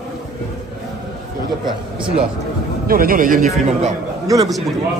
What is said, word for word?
yow jot ka bisimilah ñëw leen ñëw leen yéen ñi fii moom gaaw ñëw leen ba si buntu